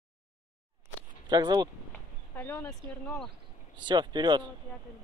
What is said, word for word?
Как зовут? Алена Смирнова. Все, вперед.